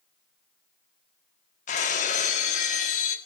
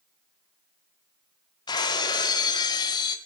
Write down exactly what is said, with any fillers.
(no speech)